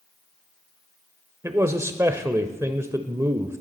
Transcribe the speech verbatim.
It was especially things that moved